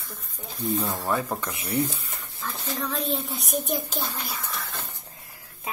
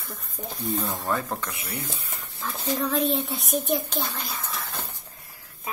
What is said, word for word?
Давай, покажи. Пап, не говори, это все детки говорят.